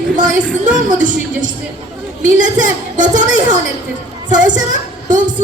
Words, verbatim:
himayesinde olma düşüncesidir. Millete, vatana ihanettir. Savaşarak bağımsızlık